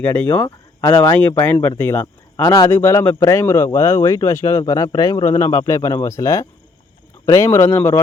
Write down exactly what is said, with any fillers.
கிடைக்கும், அதை வாங்கி பயன்படுத்திக்கலாம். ஆனால் அதுக்கு பதிலாக நம்ம ப்ரைமர், அதாவது ஒயிட் வாஷ்க்காக பார்த்தா ப்ரைமர் வந்து நம்ம அப்ளை பண்ண போதில் ப்ரைமர் வந்து நம்ம